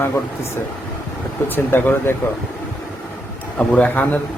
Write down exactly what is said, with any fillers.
করতেছে, একটু চিন্তা করে দেখো। আবু রেহানের